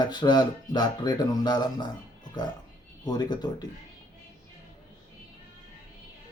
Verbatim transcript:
అక్షరాలు డాక్టరేట్ అని ఉండాలన్న ఒక కోరికతోటి